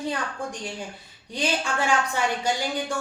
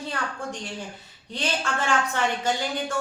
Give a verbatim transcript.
आपको दिए हैं, ये अगर आप सारे कर लेंगे तो